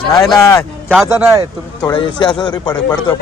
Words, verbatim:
नाही नाही चहाचा नाही, तुम्ही थोडा एसी असं तरी पड पडतो